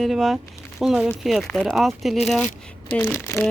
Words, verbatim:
var. Bunların fiyatları altı lira. Ben